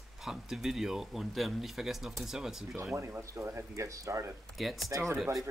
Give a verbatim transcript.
pump the video und ähm, nicht vergessen auf den Server zu joinen. Get started.